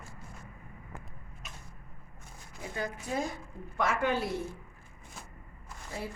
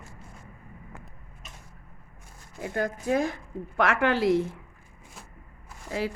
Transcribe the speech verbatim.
এটা হচ্ছে পাটালি।